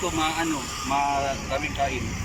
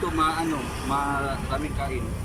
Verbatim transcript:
Ito maano, maraming kain.